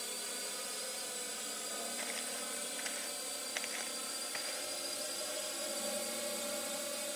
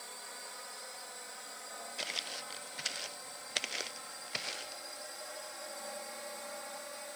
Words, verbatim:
(no speech)